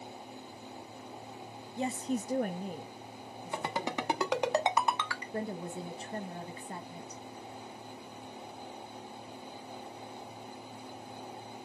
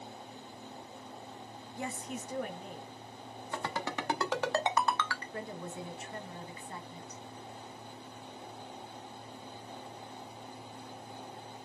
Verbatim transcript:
Yes, he's doing me. Glinda was in a tremor of excitement.